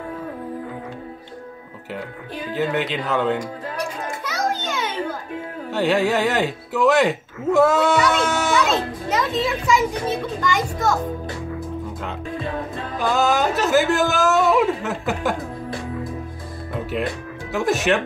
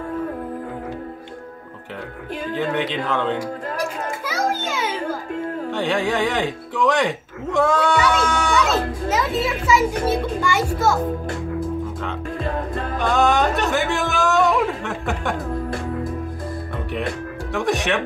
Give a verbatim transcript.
Okay. Begin making Halloween. I can tell you! Hey, hey, hey, hey! Go away! Whoa! Daddy, Daddy! Now do your signs and you can buy stuff. Okay. Ah, uh, just leave me alone! Okay. Look at the ship.